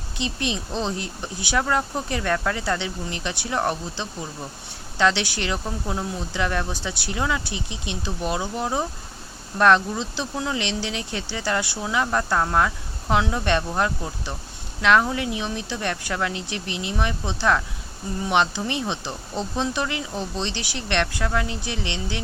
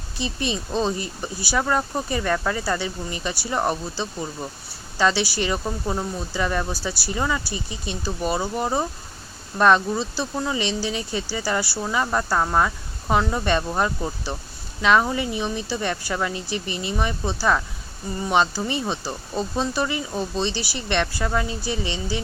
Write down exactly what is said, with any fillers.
Keeping ও হিসাবরক্ষকের ব্যাপারে তাদের ভূমিকা ছিল অভূতপূর্ব। তাদের সেরকম কোনো মুদ্রা ব্যবস্থা ছিল না ঠিকই, কিন্তু বড় বড় বা গুরুত্বপূর্ণ লেনদেনের ক্ষেত্রে তারা সোনা বা তামার খণ্ড ব্যবহার করত, না হলে নিয়মিত ব্যবসা বাণিজ্যে বিনিময় প্রথার মাধ্যমেই হতো। অভ্যন্তরীণ ও বৈদেশিক ব্যবসা বাণিজ্যের লেনদেন